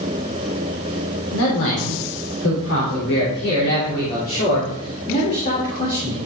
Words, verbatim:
Ned Land, who promptly reappeared after we got short, never stopped questioning.